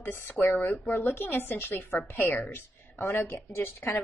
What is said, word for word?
the square root, we're looking essentially for pairs. I want to get just kind of